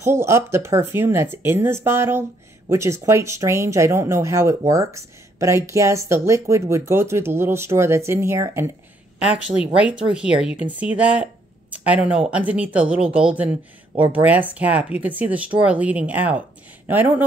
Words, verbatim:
pull up the perfume that's in this bottle, which is quite strange. I don't know how it works, but I guess the liquid would go through the little straw that's in here and actually right through here. You can see that? I don't know, underneath the little golden or brass cap, you can see the straw leading out. Now, I don't know